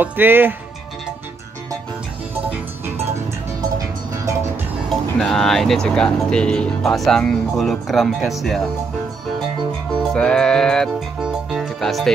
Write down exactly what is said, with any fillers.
Oke. Nah, ini juga dipasang hologram guys ya. Set. Kita stay